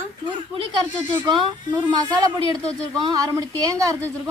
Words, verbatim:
நூறு புளி கரைச்சி வச்சிருக்கோம், நூறு மசாலா பொடி எடுத்து வச்சிருக்கோம், அரை மணி தேங்காய் அரைச்சி வச்சிருக்கோம்.